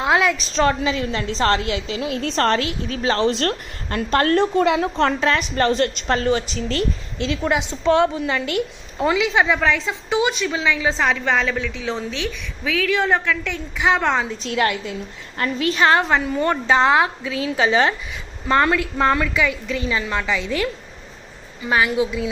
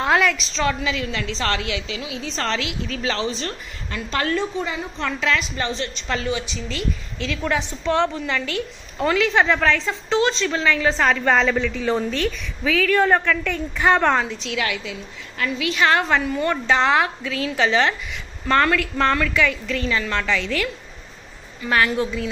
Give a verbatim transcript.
చాలా ఎక్స్ట్రాడినరీ ఉందండి సారీ అయితేను. ఇది సారీ, ఇది బ్లౌజ్ అండ్ పళ్ళు కూడాను కాంట్రాస్ట్ బ్లౌజ్ వచ్చి పళ్ళు వచ్చింది. ఇది కూడా సూపర్బ్ ఉందండి. Only for the price of two triple నైన్లో సారీ అవైలబిలిటీలో ఉంది. వీడియోలో కంటే ఇంకా బాగుంది చీర అయితేను. And we have one more dark green colour, మామిడి మామిడికాయ గ్రీన్ అనమాట, ఇది మ్యాంగో గ్రీన్